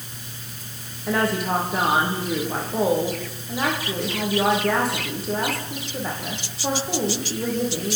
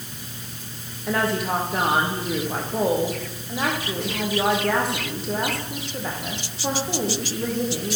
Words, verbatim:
And as he talked on, he grew quite bold, and actually had the audacity to ask Miss Rebecca for whom she was knitting